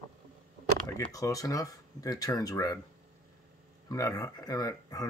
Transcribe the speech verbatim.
If I get close enough, it turns red. I'm not, I'm not one hundred